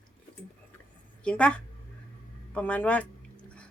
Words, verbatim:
กินปะประมาณว่า